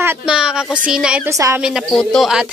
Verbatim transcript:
Lahat mga kakusina, ito sa amin na puto at